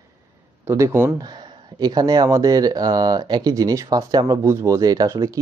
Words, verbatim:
তো দেখুন এখানে আমাদের একই জিনিস, ফার্স্টে আমরা বুঝবো যে এটা আসলে কি